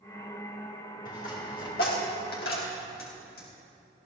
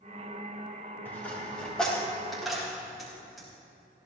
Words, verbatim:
(no speech)